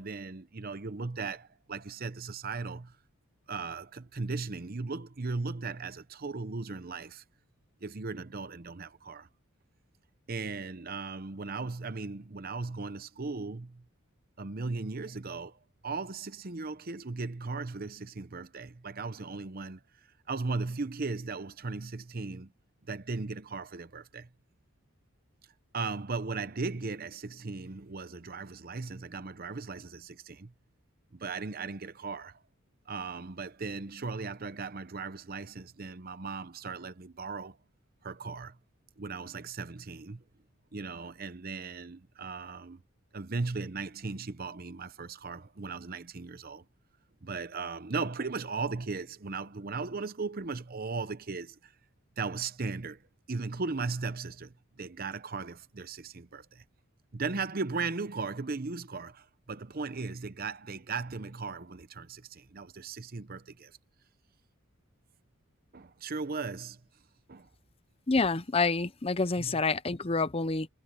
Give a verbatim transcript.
then you know you're looked at, like you said, the societal uh, c- conditioning. You look you're looked at as a total loser in life if you're an adult and don't have a car. And um, when I was, I mean, when I was going to school a million years ago, all the sixteen year old kids would get cards for their sixteenth birthday. Like I was the only one, I was one of the few kids that was turning sixteen that didn't get a car for their birthday. Um, but what I did get at sixteen was a driver's license. I got my driver's license at sixteen, but I didn't I didn't get a car. Um, but then shortly after I got my driver's license, then my mom started letting me borrow her car when I was like seventeen, you know, and then um, eventually at nineteen, she bought me my first car when I was nineteen years old. But um, no, pretty much all the kids when I when I was going to school, pretty much all the kids that was standard, even including my stepsister. They got a car their their sixteenth birthday. Doesn't have to be a brand new car; it could be a used car. But the point is, they got they got them a car when they turned sixteen. That was their sixteenth birthday gift. Sure was. Yeah, I like as I said, I, I grew up only